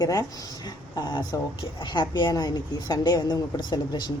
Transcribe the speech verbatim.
so okay, ஹாப்பியாக நான் இன்றைக்கி சண்டே வந்து உங்கள் கூட செலிப்ரேஷன்